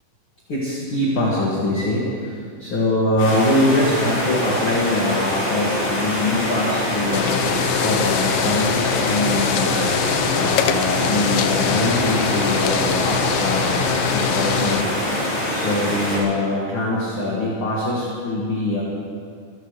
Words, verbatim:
It's e-parcels, they say. So uh, you just have to apply uh, for the e-pass to uh, for the government, and uh, and the government gives you uh, uh, this opportunity. So the uh, trans uh, the passes will be uh,